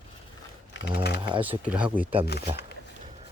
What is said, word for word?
어, 알속기를 하고 있답니다.